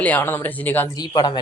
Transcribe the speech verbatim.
ാണ് നമ്മുടെ രജനീകാന്തിന്റെ ഈ പടം